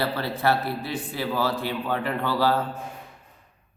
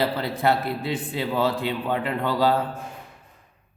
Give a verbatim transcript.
परीक्षा की दृष्टि से बहुत ही इम्पोर्टेंट होगा।